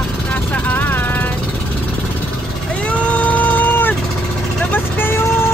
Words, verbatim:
Nasaan? Ayun! Labas kayo!